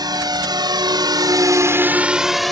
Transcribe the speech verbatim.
(no speech)